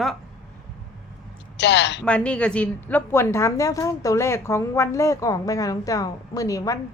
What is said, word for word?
เนาะจ้าบัดนี้ก็สิรบกวนถามแนวทางตัวเลขของวันเลขออกไปค่ะน้องเจ้ามื้อนี้วัน